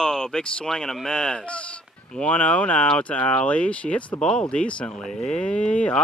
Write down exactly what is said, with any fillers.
Oh, big swing and a miss. one oh now to Allie. She hits the ball decently.